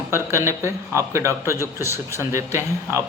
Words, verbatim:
संपर्क करने पे आपके डॉक्टर जो प्रिस्क्रिप्शन देते हैं आप